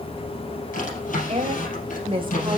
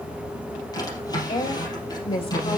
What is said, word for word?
Biscuit.